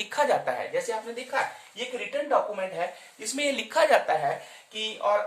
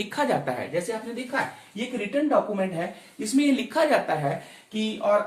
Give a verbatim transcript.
लिखा जाता है, जैसे आपने देखा ये एक रिटन डॉक्यूमेंट है, इसमें लिखा जाता है कि और